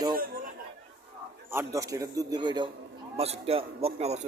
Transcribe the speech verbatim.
আট দশ লিটার দুধ দেবে। এটাও বাছুরটা বকনা বাছুর।